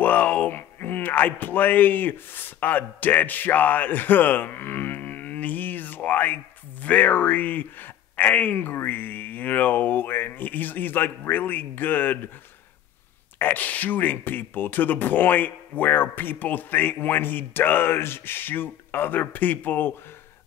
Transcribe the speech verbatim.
Well, I play a Deadshot. He's like very angry, you know, and he's he's like really good at shooting people, to the point where people think when he does shoot other people,